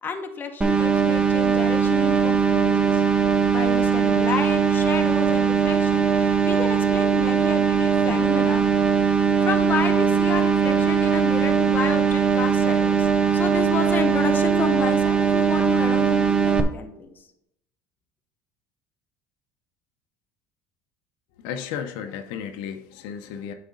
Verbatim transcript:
And reflection helps us change direction in important ways. By understanding light, shadows, and reflection, we can explain many everyday phenomena, from why we see our reflection in a mirror to why objects cast shadows. So this was the introduction from my side. If you want to add on anything, then you can please. Uh, sure, sure, definitely. Since we are